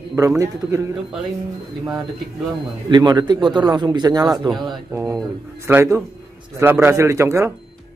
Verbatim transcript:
Berapa menit itu kira-kira? Paling lima detik doang, Bang. lima detik motor langsung bisa nyala langsung tuh. Nyala, oh. Setelah itu, setelah, setelah berhasil dicongkel?